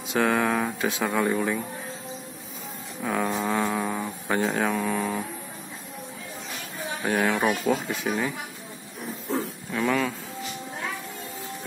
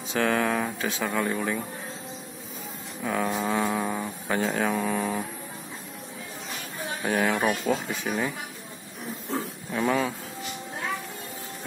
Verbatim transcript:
Desa Kaliuling uh, banyak yang banyak yang roboh di sini. Memang